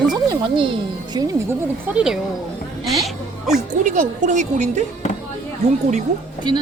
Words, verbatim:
원사님 아니 귀여님 이거 보고 펄이래요. 에? 어, 이 꼬리가 호랑이 꼬리인데? 용 꼬리고? 귀는